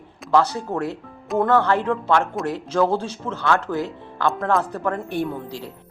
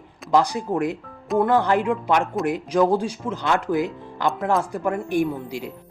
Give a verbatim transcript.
বাসে করে কোনা হাই রোড পার করে জগদীশপুর হাট হয়ে আপনারা আসতে পারেন এই মন্দিরে।